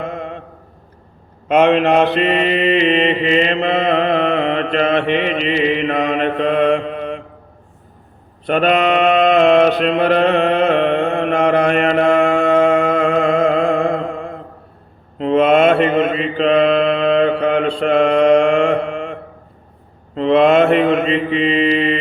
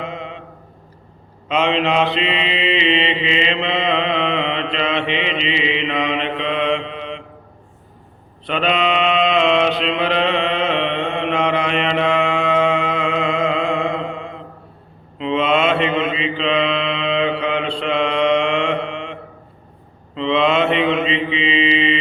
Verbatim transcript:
ਅਵਿਨਾਸੀ ਖੇਮ ਚਾਹੇ ਜੀ ਨਾਨਕ ਸਦਾ ਸਿਮਰ ਨਾਰਾਇਣ। ਵਾਹਿਗੁਰੂ ਜੀ ਕਾ ਖਾਲਸਾ ਵਾਹਿਗੁਰੂ ਜੀ ਕੀ